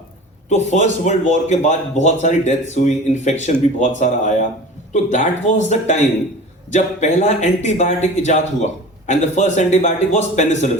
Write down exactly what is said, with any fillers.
तो first world war के बाद बहुत सारी डेथ्स हुई, इन्फेक्शन भी बहुत सारा आया, तो दैट वाज द टाइम जब पहला एंटीबायोटिक इजाद हुआ, and the first antibiotic was penicillin.